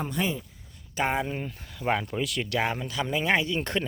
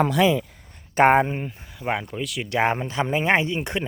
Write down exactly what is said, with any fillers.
ทำให้การหว่านปุ๋ยฉีดยามันทำได้ง่ายยิ่งขึ้น